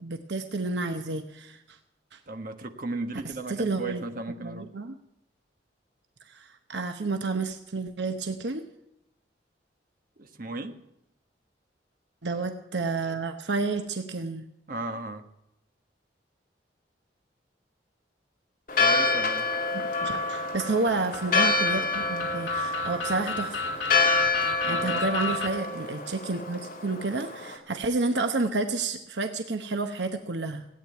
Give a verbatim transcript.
بالتيست اللي انا عايزاه. طب ما تركمندي لي كده حسيت اللي مكان هو كويس مثلا ممكن اروح. آه في مطعم اسمه فرايد تشيكن اسمه ايه؟ دوت فرايد تشيكن. اه اه كويس ولا ايه؟ بس هو في مجمع كليات هو بصراحة تحفة. يعني انت هتجرب عنده فرايد تشيكن وكده هتحس ان انت اصلا ما اكلتش فرايد تشيكن حلوه في حياتك كلها.